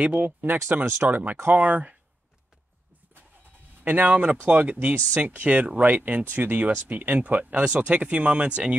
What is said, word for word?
cable. Next, I'm going to start up my car. And now I'm going to plug the SyncKit right into the U S B input. Now this will take a few moments and you